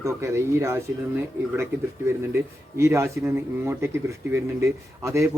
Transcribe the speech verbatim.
ഒക്കെ ഈ രാശിയിൽ നിന്ന് ഇവിടേക്ക് ദൃഷ്ടി വരുന്നുണ്ട്, ഈ രാശിയിൽ നിന്ന് ഇങ്ങോട്ടേക്ക് ദൃഷ്ടി വരുന്നുണ്ട്. അതേപോലെ